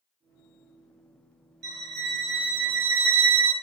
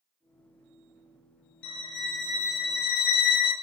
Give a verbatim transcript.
(no speech)